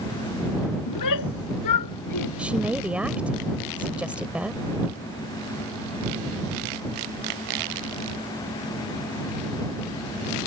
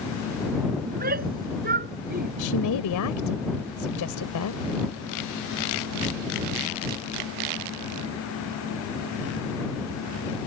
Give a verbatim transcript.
She may be acting, suggested Beth.